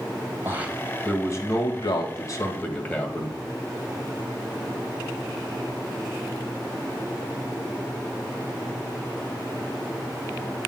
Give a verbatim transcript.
There was no doubt that something had happened.